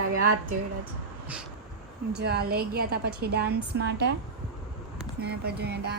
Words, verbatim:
હાથ જોડ્યા છે. જો આ લઈ ગયા હતા પછી ડાન્સ માટે, અને પછી ડાન્સ